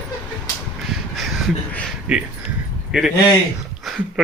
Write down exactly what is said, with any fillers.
Ini. Hey.